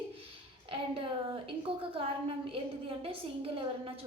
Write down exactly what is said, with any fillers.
and ఇంకొక కారణం ఏంటిది అంటే సింగిల్ ఎవరైనా